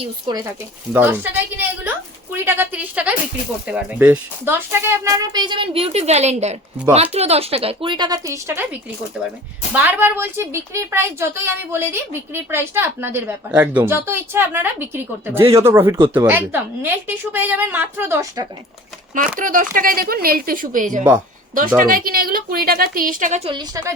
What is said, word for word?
Use করে থাকে। দশ টাকায় কিনে এগুলো কুড়ি টাকা তিরিশ টাকায় বিক্রি করতে পারবে। বেশ, দশ টাকায় আপনারা পেয়ে যাবেন বিউটি ভ্যালেন্ডার, মাত্র দশ টাকায় কুড়ি টাকা তিরিশ টাকায় বিক্রি করতে পারবে। বারবার বলছি বিক্রির প্রাইস যতই আমি বলে দিই, বিক্রির প্রাইসটা আপনাদের ব্যাপার, একদম যত ইচ্ছা আপনারা বিক্রি করতে পারবেন, যে যত প্রফিট করতে পারবে। একদম। নেল টিস্যু পেয়ে যাবেন মাত্র দশ টাকায়, মাত্র দশ টাকায় দেখুন নেল টিস্যু পেয়ে যাবেন। দশ টাকায় কিনে এগুলো কুড়ি টাকা তিরিশ টাকা চল্লিশ টাকা